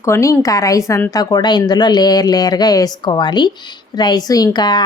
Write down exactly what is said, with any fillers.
కొని ఇంకా రైస్ అంతా కూడా ఇందులో లేయర్ లేయర్గా వేసుకోవాలి. రైస్ ఇంకా